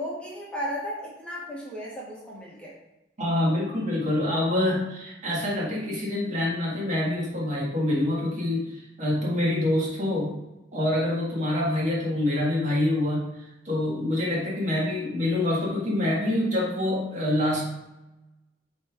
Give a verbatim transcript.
हो ही नहीं पा रहा था, इतना खुश हुए सब उसको मिलके। हाँ, बिल्कुल, बिल्कुल। अब ऐसा करते हैं, किसी दिन प्लान बनाते हैं, मैं भी उसको भाई को मिलूंगा, क्योंकि अ, तुम मेरी दोस्त हो, और अगर वो तुम्हारा भाई है तो वो मेरा भी भाई हुआ। तो मुझे लगता है कि मैं भी मिलूंगा उसको, क्योंकि मैं भी जब वो लास्ट